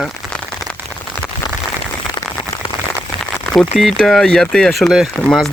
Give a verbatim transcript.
প্রতিটা ইয়াতে আসলে মাছ